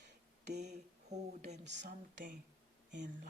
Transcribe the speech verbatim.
they holding something in